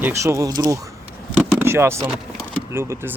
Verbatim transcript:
Якщо ви вдруг часом любите